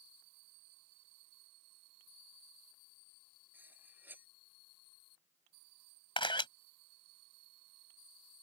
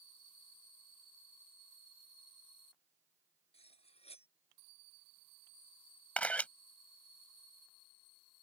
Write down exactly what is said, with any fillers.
(no speech)